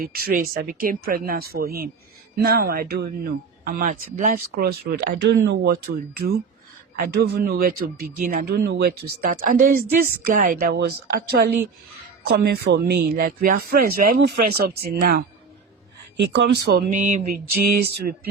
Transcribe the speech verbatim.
Trace. I became pregnant for him. Now I don't know. I'm at life's crossroad. I don't know what to do. I don't even know where to begin. I don't know where to start. And there is this guy that was actually coming for me. Like, we are friends. We are even friends up till now. He comes for me, we gist, we play.